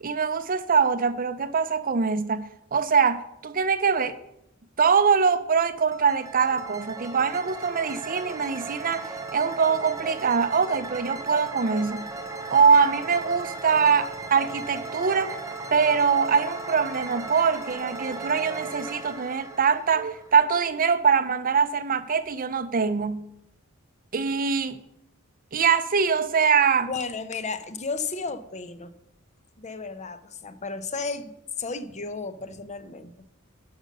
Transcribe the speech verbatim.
Y me gusta esta otra, pero ¿qué pasa con esta? O sea, tú tienes que ver todos los pros y contras de cada cosa. Tipo, a mí me gusta medicina y medicina es un poco complicada. Ok, pero yo puedo con eso. O a mí me gusta arquitectura, pero hay un problema porque en arquitectura yo necesito tener tanta, tanto dinero para mandar a hacer maqueta y yo no tengo. Y, y así, o sea, Bueno, mira, yo sí opino, de verdad, o sea, pero soy, soy yo personalmente.